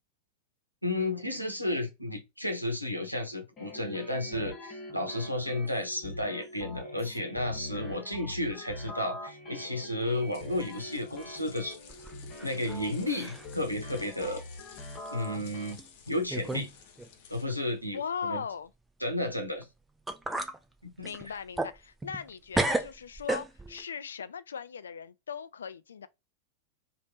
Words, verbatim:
嗯，其实是你确实是有像是不务正业，但是老实说，现在时代也变了，而且那时我进去了才知道，诶，其实网络游戏的公司的那个盈利特别特别的，嗯，有有亏，潜力，而不是以我们哇哦，真的真的。明白明白。那你觉得就是说，是什么专业的人都可以进的